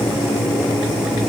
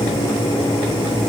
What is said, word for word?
(no speech)